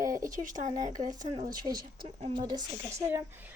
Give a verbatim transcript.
iki üç tane Gratis'ten alışveriş yaptım. Onları size gösteririm.